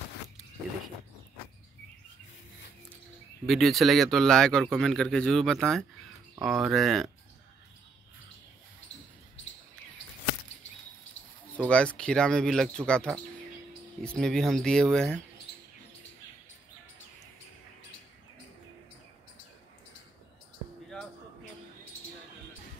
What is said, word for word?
ये देखिए। वीडियो अच्छा लगे तो लाइक और कमेंट करके ज़रूर बताएं। और तो गाइस खीरा में भी लग चुका था, इसमें भी हम दिए हुए हैं।